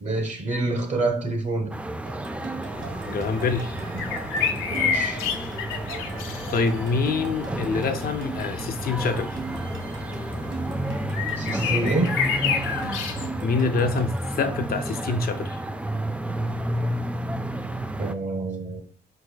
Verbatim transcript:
ماشي، مين اللي اخترع التليفون ده؟ جراهام بيل. ماشي. طيب مين اللي رسم آه، سيستين شاتل؟ سيستين ايه؟ مين اللي رسم السقف بتاع سيستين شاتل؟